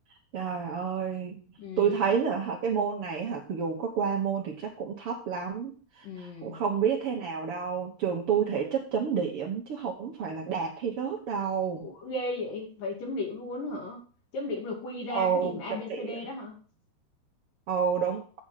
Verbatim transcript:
Trời ơi, tui Ừm. thấy là hả, cái môn này hả, dù có qua môn thì chắc cũng thấp lắm, cũng Ừm. không biết thế nào đâu. Trường tui thể chất chấm điểm chứ hổng phải là đạt hay rớt đâu. Ủa, ghê vậy, vậy chấm điểm luôn á hả? Chấm điểm rồi quy ra cái điểm Ừ, A, chấm B, C, D điểm. đó hả? Ừ, đúng.